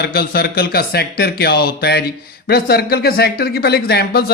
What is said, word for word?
circle circle का sector क्या होता है जी बेटा सर्कल के सेक्टर की पहले एग्जांपल